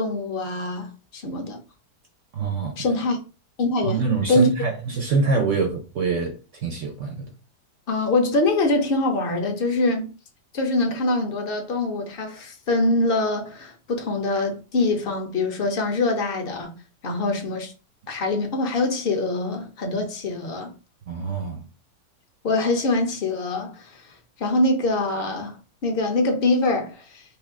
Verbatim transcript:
动物啊什么的，哦生态生态哦，那园种生根据态是生态，我也我也挺喜欢的。啊，我觉得那个就挺好玩儿的，就是就是能看到很多的动物，它分了不同的地方，比如说像热带的，然后什么是海里面，哦，还有企鹅，很多企鹅，哦，我很喜欢企鹅。然后那个那个那个 beaver。